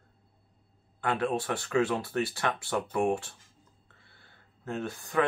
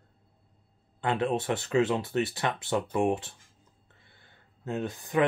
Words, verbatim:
and it also screws onto these taps I've bought. Now the thread